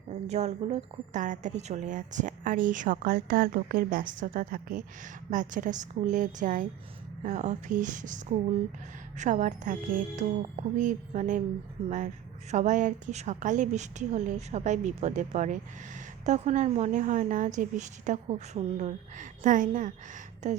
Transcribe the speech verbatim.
জলগুলো খুব তাড়াতাড়ি চলে যাচ্ছে। আর এই সকালটা লোকের ব্যস্ততা থাকে, বাচ্চারা স্কুলে যায়, অফিস স্কুল সবার থাকে, তো খুবই মানে সবাই আর কি সকালে বৃষ্টি হলে সবাই বিপদে পড়ে, তখন আর মনে হয় না যে বৃষ্টিটা খুব সুন্দর, তাই না? তো